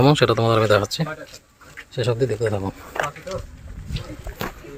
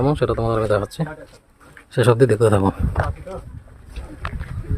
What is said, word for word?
সেটা তোমাদের আমি দেখাচ্ছি, শেষ অবধি দেখতে থাকো।